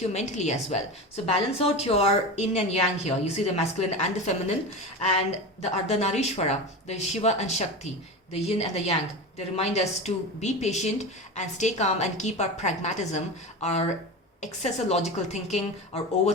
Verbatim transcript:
to mentally as well. So balance out your yin and yang here. You see the masculine and the feminine, and the Ardhanarishwara, the Shiva and Shakti, the yin and the yang. They remind us to be patient and stay calm and keep our pragmatism, our excessive logical thinking, our over